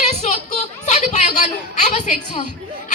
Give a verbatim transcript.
स्रोतको सदुपयोग गर्नु आवश्यक छ।